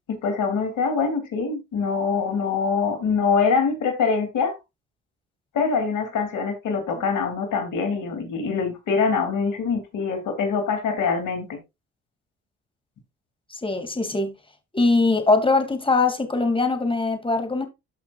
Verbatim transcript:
Y pues a uno dice, ah, bueno, sí, no, no, no era mi preferencia, pero hay unas canciones que lo tocan a uno también y, y, y lo inspiran a uno y dicen, "Y sí, eso, eso pasa realmente". Sí, sí, sí. ¿Y otro artista así colombiano que me pueda recomendar?